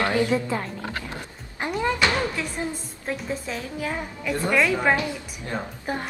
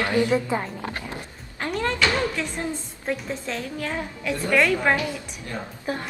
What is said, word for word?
Here's the dining room. I mean, I feel like this one's like the same. Yeah, it's it very bright. Yeah. The